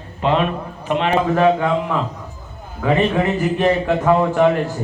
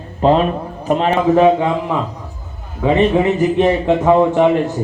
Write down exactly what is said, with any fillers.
પણ તમારા બધા ગામમાં ઘણી ઘણી જગ્યાએ કથાઓ ચાલે છે।